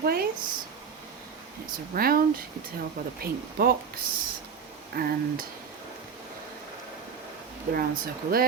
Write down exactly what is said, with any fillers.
ways. It's a round, you can tell by the pink box and the round circle there.